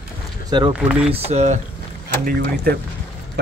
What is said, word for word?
सर्व police आणि UNICEF